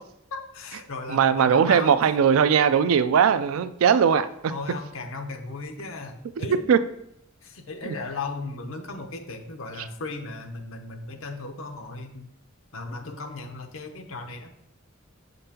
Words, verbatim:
Rồi làm mà mà rủ thêm một hai người thôi nha, rủ nhiều quá nó chết luôn à. thôi không, càng đông càng vui chứ. Ý, ý, ý là lâu mình mới có một cái tiệc nó gọi là free mà mình mình mình phải tranh thủ cơ hội. Mà mà tôi công nhận là chơi cái trò này đó